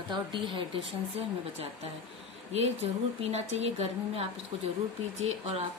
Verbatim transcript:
और डिहाइड्रेशन से हमें बचाता है। ये जरूर पीना चाहिए, गर्मी में आप इसको जरूर पीजिए और आप